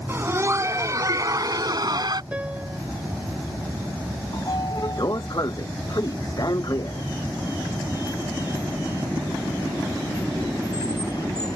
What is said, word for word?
Doors closing. Please stand clear.